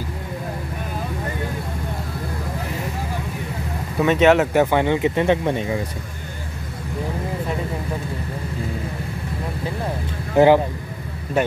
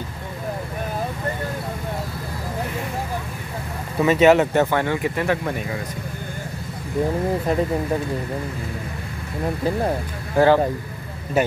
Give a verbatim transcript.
तुम्हें क्या लगता है फाइनल कितने तक बनेगा वैसे? दिन में साढ़े तीन तक दे देंगे। फिर आप